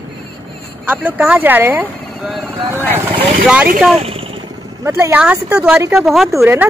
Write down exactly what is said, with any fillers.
आप लोग कहाँ जा रहे हैं? द्वारिका। मतलब यहाँ से तो द्वारिका बहुत दूर है ना?